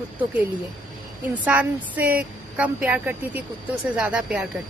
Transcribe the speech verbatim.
कुत्तों के लिए। इंसान से कम प्यार करती थी, कुत्तों से ज्यादा प्यार करती।